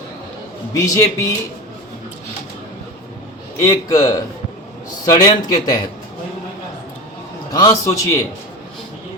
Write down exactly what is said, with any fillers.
BJP एक षड्यंत्र के तहत, कहाँ सोचिए